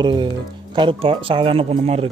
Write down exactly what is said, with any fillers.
ஒரு கருப்பாக சாதாரண பொண்ணு மாதிரி இருக்குது.